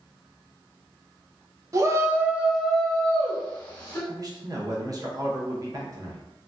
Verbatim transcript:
I wished to know whether Mister Oliver would be back tonight.